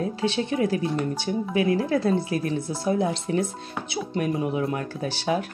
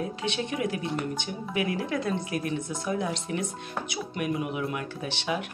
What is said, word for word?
Teşekkür edebilmem için beni nereden izlediğinizi söylerseniz çok memnun olurum arkadaşlar.